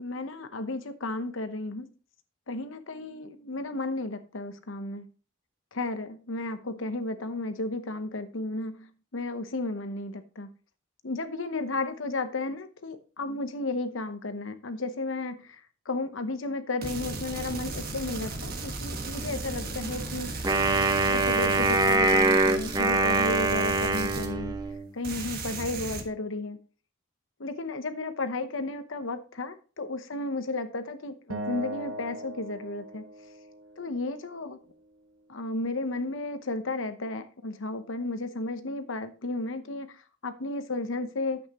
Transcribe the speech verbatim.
मैं ना अभी जो काम कर रही हूँ, कहीं न कहीं मेरा मन नहीं लगता है उस काम में। ख़ैर मैं आपको क्या ही बताऊँ, मैं जो भी काम करती हूँ ना, मेरा उसी में मन नहीं लगता। जब ये निर्धारित हो जाता है ना कि अब मुझे यही काम करना है, अब जैसे मैं कहूँ अभी जो मैं कर रही हूँ उसमें मेरा मन इसलिए नहीं लगता क्योंकि मुझे ऐसा लगता है कि कहीं न कहीं पढ़ाई बहुत ज़रूरी है। लेकिन जब मेरा पढ़ाई करने का वक़्त था, तो उस समय मुझे लगता था कि ज़िंदगी में पैसों की ज़रूरत है। तो ये जो अ, मेरे मन में चलता रहता है उलझाऊपन, मुझे समझ नहीं पाती हूँ मैं कि अपनी इस उलझन से